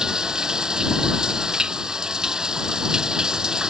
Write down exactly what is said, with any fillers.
(no speech)